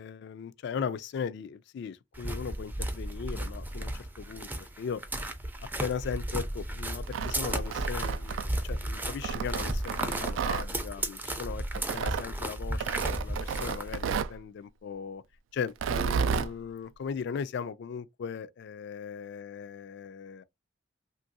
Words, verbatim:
Ehm, cioè è una questione di sì, su cui uno può intervenire, ma fino a un certo punto, perché io appena sento ecco, ma perché sono una questione mhmm, cioè, mhmm, capisci che è una questione psicologica, mhmm, ci sono ecco, appena senti la voce, una persona magari si tende un po' cioè, mhmm, come dire, noi siamo comunque, ehm